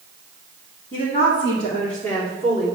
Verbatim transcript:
He did not seem to understand fully